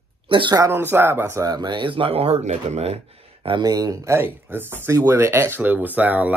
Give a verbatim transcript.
let's try it on the side by side, man. It's not gonna hurt nothing, man. I mean, hey, let's see what it actually would sound like.